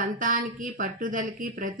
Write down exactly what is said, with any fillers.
పంతానికి పట్టుదలకి ప్రతి